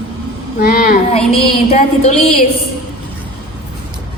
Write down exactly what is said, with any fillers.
Nah, nah ini udah ditulis.